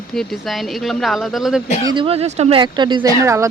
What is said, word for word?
design এগুলো আমরা আলাদা আলাদা ভিডিও দিব, জাস্ট আমরা একটা ডিজাইনের আলাদা